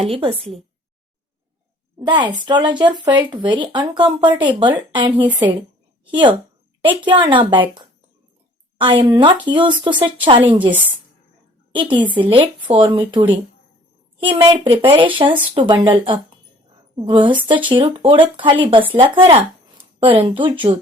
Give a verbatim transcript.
खाली बसली. The astrologer felt very uncomfortable and he said, "Here, take your Anna back. I am not used to such challenges. It is late for me today." He made preparations to bundle up. गृहस्थ चिरूट ओढत खाली बसला खरा, परंतु ज्योती